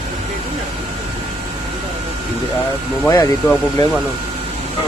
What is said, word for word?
Hindi, at mamaya dito ang problema, no?